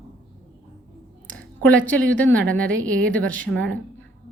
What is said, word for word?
കുളച്ചൽ യുദ്ധം നടന്നത് ഏത് വർഷമാണ്?